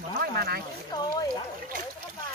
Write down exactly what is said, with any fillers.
nói mà này.